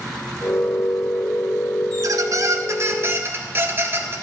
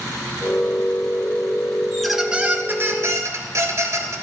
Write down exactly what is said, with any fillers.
(no speech)